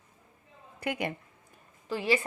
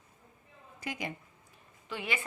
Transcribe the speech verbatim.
ठीक है। तो ये